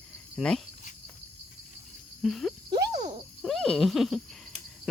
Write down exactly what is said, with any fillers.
ไหนนี่